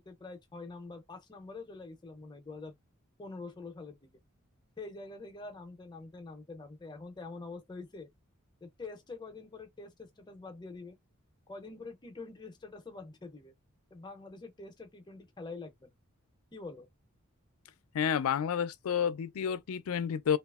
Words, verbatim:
প্রায় ছয় নাম্বার পাঁচ নাম্বারে চলে গেছিলাম মনে হয় দু হাজার পনেরো ষোলো সালের দিকে। সেই জায়গা থেকে আর নামতে নামতে নামতে নামতে এখন তো এমন অবস্থা হয়েছে যে টেস্টে কয়দিন পরে টেস্ট স্ট্যাটাস বাদ দিয়ে দিবে, কয়দিন পরে টি টোয়েন্টি স্ট্যাটাসও বাদ দিয়ে দিবে। বাংলাদেশের টেস্ট আর টি টোয়েন্টি খেলাই লাগবে না, কি বলো? হ্যাঁ, বাংলাদেশ তো দ্বিতীয় টি টোয়েন্টি তো